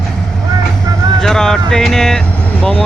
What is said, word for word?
যারা ট্রেনে ভ্রমণ